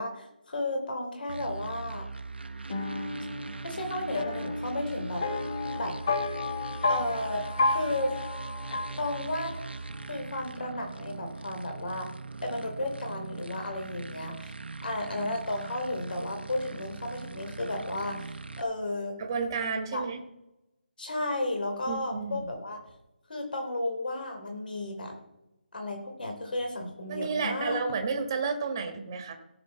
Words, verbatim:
คือตองแค่แบบว่าไม่ใช่เข้าเหนือแต่ถึงเข้าไม่ถึงแบบแบบเออคือตองว่ามีความตระหนักในแบบความแบบว่าเป็นมนุษย์ด้วยกันหรือว่าอะไรอย่างเงี้ยอ่าอันนั้นตองเข้าถึงแต่ว่าพูดถึงเรื่องเข้าไม่ถึงนี่คือแบบว่าเออกระบวนการใช่ไหมใช่แล้วก็พวกแบบว่าคือต้องรู้ว่ามันมีแบบอะไรพวกเนี้ยก็คือในสังคมมันเยมีอะแหละแต่เรามากเหมือนไม่รู้จะเริ่มตรงไหนถูกไหมคะ